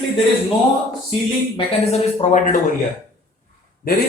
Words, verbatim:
There is no sealing mechanism is provided over here. There is